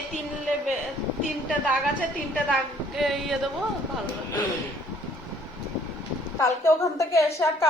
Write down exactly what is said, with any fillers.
তিন তিনটা দাগ আছে, তিনটা দাগ ইয়ে দেবো, ভালো লাগবে। কালকে ওখান থেকে এসে